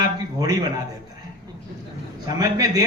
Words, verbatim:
आपकी घोड़ी बना देता है, समझ में दे